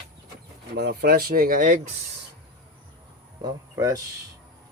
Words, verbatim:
Mga fresh nga eggs. No? Fresh.